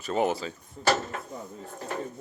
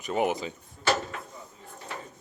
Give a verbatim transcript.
Чувало цей.